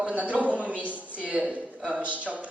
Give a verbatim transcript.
на другому місці, щоб